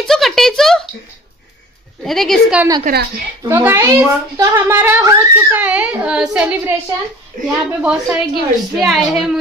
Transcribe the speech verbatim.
टेचू का टेचू ये देख इसका नखरा। तो गाइस तो हमारा हो चुका है सेलिब्रेशन। यहाँ पे बहुत सारे गिफ्ट्स भी आए हैं।